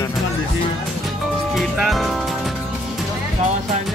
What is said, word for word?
Di sekitar kawasannya